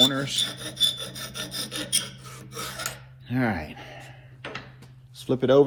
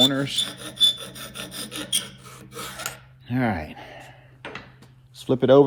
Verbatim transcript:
corners. All right. Let's flip it over.